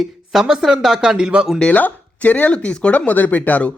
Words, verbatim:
సంవత్సరం దాకా నిల్వ ఉండేలా చర్యలు తీసుకోవడం మొదలుపెట్టారు.